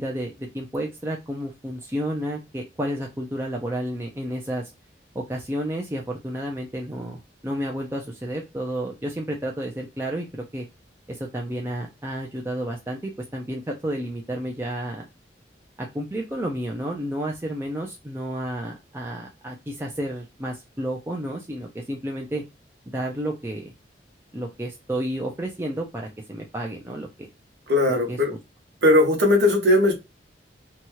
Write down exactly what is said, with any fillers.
de de tiempo extra, cómo funciona, qué cuál es la cultura laboral en e en esas ocasiones y afortunadamente no no me ha vuelto a suceder, todo yo siempre trato de ser claro y creo que eso también ha ha ayudado bastante y, pues, también trato de limitarme ya a cumplir con lo mío, ¿no? No hacer menos, no a a a quizás ser más flojo, ¿no? Sino que simplemente dar lo que lo que estoy ofreciendo para que se me pague, ¿no? Lo que lo Claro, que es pero justo. pero justamente eso te iba a men